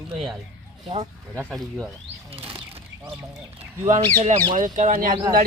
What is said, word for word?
નહીં હાલ રસડી ગયો હવે પીવાનું છે એટલે મોજ કરવાની આજુ